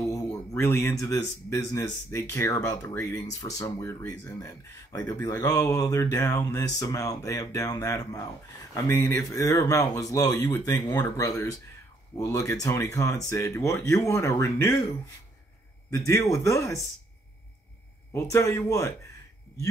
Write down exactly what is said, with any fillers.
who are really into this business, they care about the ratings for some weird reason, and like they'll be like, oh well, they're down this amount, they have down that amount. I mean, if their amount was low, you would think Warner Brothers will look at Tony Khan and said, what, you want to renew the deal with us? We'll tell you what,